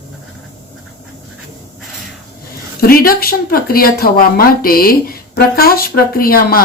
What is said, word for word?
reduction પ્રક્રિયા થવા માટે પ્રકાશ પ્રક્રિયામાં